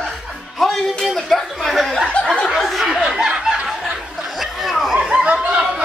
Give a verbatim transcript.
How are you hitting me in the back of my head?